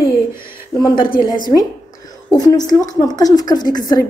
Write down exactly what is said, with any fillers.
المنظر ديالها زوين، وفي نفس الوقت ما بقاش نفكر في ديك الزريبه